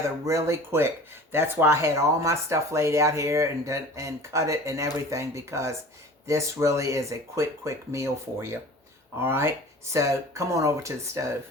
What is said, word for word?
really quick. That's why I had all my stuff laid out here and done, and cut it and everything, because this really is a quick, quick meal for you. All right, so come on over to the stove.